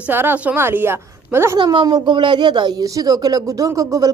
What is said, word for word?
wasaaraha Soomaaliya madaxda maamul goboleedyada iyo sidoo kale gudoonka gobol